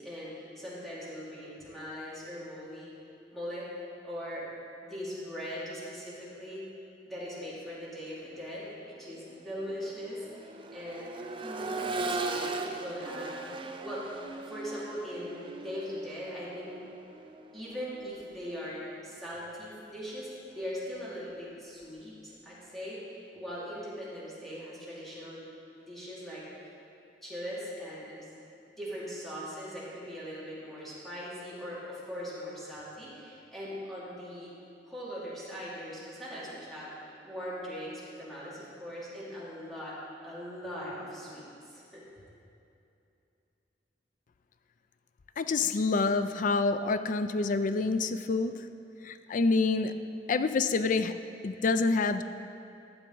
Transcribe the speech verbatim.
and sometimes it will be tamales or mole, mole, or this bread specifically that is made for the Day of the Dead, which is delicious. And we'll have, well, for example, in Day of the Dead, I think even if they are salty dishes, they are still a little bit sweet, I'd say, while Independence Day has traditional dishes like chiles and different sauces that could be a little bit more spicy or, of course, more salty. And on the whole other side, there's posadas, which have warm drinks with tamales, of course, and a lot, a lot of sweets. I just love how our countries are really into food. I mean, every festivity ha- it doesn't have